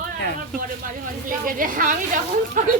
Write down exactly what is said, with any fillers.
আমি যখন